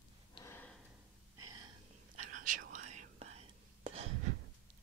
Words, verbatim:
And I'm not sure why, but